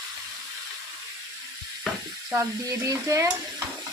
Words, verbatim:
সব দিয়ে দিয়েছে।